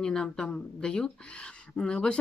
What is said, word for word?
они нам там дают. Во